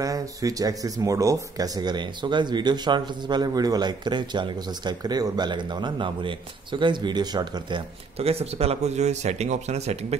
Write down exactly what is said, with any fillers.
Switch axis mode of कैसे करें। So guys video start करने से पहले वीडियो को लाइक करें, चैनल को सब्सक्राइब करें और बेल आइकन दबाना ना भूलें। सो गाइज वीडियो स्टार्ट करते हैं। तो गाइज सबसे पहले आपको जो है सेटिंग ऑप्शन है, सेटिंग पे